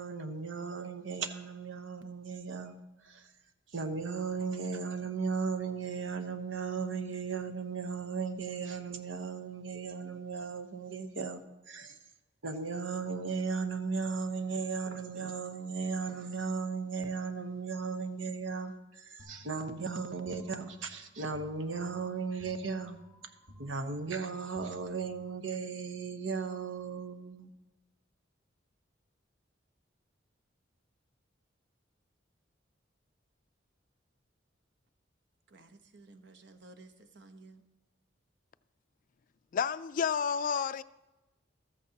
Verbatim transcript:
Namyo Rinkeyo, Namyo Rinkeyo, Namyo Rinkeyo, Namyo Rinkeyo, Namyo Rinkeyo, Namyo Rinkeyo, Namyo Rinkeyo, Namyo Rinkeyo, Namyo Rinkeyo, Namyo Rinkeyo, Namyo Rinkeyo, Namyo Rinkeyo, Namyo Rinkeyo, Namyo Rinkeyo, Namyo Rinkeyo, Namyo Rinkeyo. Gratitude, Ambrosia Lotus, it's on you. Nam yo